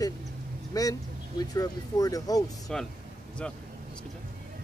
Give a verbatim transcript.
men which were before the house.